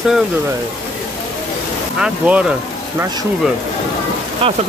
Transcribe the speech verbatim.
Velho. Agora, na chuva. Ah, só